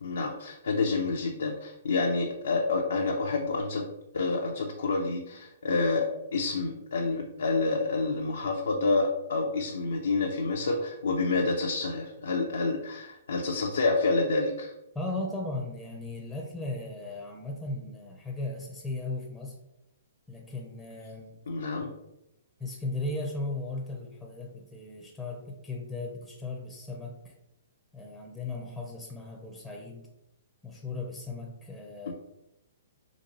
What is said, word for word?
نعم، هذا جميل جدًا. يعني أ أنا أحب أن تذ آآ أن تذكر لي آآ اسم ال ال المحافظة أو اسم المدينة في مصر وبماذا تشتهر؟ هل هل هل تستطيع فعل ذلك؟ اه اه طبعا، يعني الاكل عامة حاجة اساسية اوي في مصر. لكن آه، نعم، اسكندرية شبه ما قلت لحضرتك بتشتهر بالكبدة، بتشتهر بالسمك. آه، عندنا محافظة اسمها بورسعيد مشهورة بالسمك. آه،